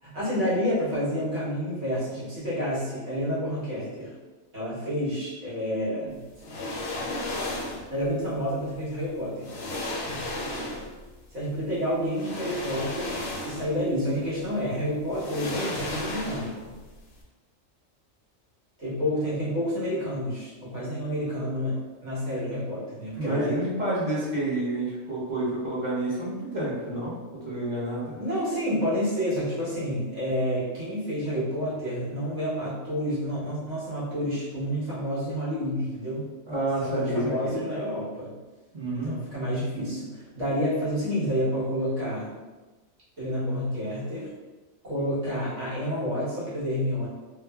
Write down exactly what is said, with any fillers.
Assim, daria pra fazer um caminho inverso, tipo, se pegasse Helena Bonham Carter, ela fez, eh, ela é muito famosa por ter feito Harry Potter. Se a gente podia pegar alguém de Harry Potter e sair daí, só que a questão é, Harry Potter tem poucos, tem, tem poucos americanos, ou quase nenhum americano na série de Harry Potter, né? Porque Mas grande parte desses que a gente colocou e foi colocar nisso são britânicos, não? Eu tô enganado. Não, sim, podem ser, só que tipo assim, é, quem fez Harry Potter não é atores, não, não, não são atores tipo, muito famosos em Hollywood, entendeu? Ah, são famosos na Europa. Uhum. Então fica mais difícil. Daria pra fazer o seguinte, daria pra colocar Helena Bonham Carter, colocar a Emma Watson, que é a Hermione,